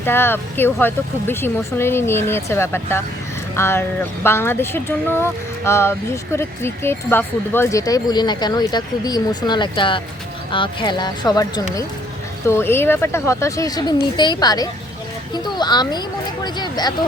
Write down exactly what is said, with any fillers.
এটা কেউ হয়তো খুব বেশি ইমোশনালি নিয়ে নিয়েছে ব্যাপারটা। আর বাংলাদেশের জন্য বিশেষ করে ক্রিকেট বা ফুটবল যেটাই বলি না কেন, এটা খুবই ইমোশনাল একটা খেলা সবার জন্যই। তো এই ব্যাপারটা হতাশা হিসেবে নিতেই পারে, কিন্তু আমি মনে করি যে এত